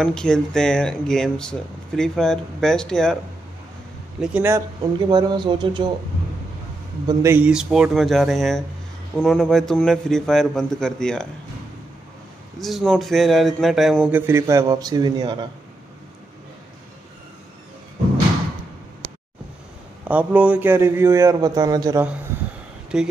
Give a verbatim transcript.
खेलते हैं games, free fire best यार। लेकिन यार उनके बारे में सोचो जो बंदे ई स्पोर्ट में जा रहे हैं, उन्होंने भाई तुमने फ्री फायर बंद कर दिया है। दिस इज़ नॉट फेयर यार, इतना टाइम हो गया फ्री फायर वापसी भी नहीं आ रहा। आप लोगों का क्या रिव्यू यार बताना जरा।